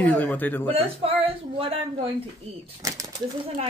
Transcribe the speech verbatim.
Usually what they deliver. But as far as what I'm going to eat, this is a nice